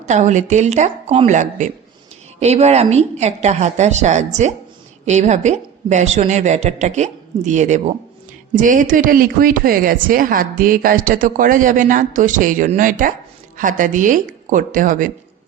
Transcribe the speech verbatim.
তাহলে তেলটা কম লাগবে। এইবার আমি একটা হাতার সাহায্যে এইভাবে বেসনের ব্যাটারটাকে দিয়ে দেব। যেহেতু এটা লিকুইড হয়ে গেছে, হাত দিয়ে কাজটা তো করা যাবে না, তো সেই জন্য এটা হাতা দিয়েই করতে হবে।